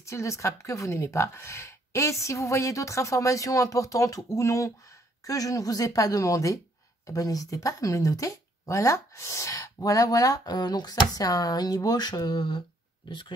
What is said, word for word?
style de scrap que vous n'aimez pas. Et si vous voyez d'autres informations importantes ou non que je ne vous ai pas demandé, eh ben, n'hésitez pas à me les noter. Voilà, voilà, voilà. Euh, donc ça, c'est un, une ébauche euh, de ce que